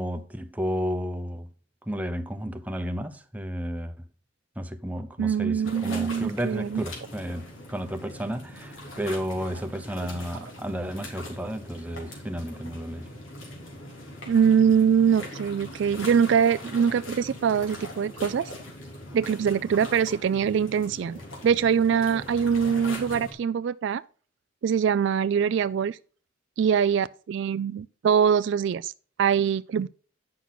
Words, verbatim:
o tipo, como leer en conjunto con alguien más. eh, no sé cómo, cómo se dice, como Mm, club de ok. lectura eh, con otra persona, pero esa persona anda demasiado ocupada, entonces finalmente no lo leí. Mm, ok, ok. Yo nunca he, nunca he participado de ese tipo de cosas, de clubs de lectura, pero sí tenía la intención. De hecho, hay una, hay un lugar aquí en Bogotá que se llama Librería Wolf y ahí hacen todos los días. Hay club